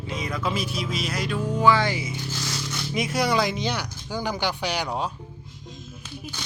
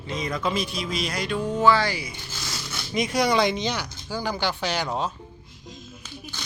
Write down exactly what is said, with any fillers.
นี่แล้วก็มีทีวีให้ด้วยนี่เครื่องอะไรเนี่ยเครื่องทำกาแฟเหรอ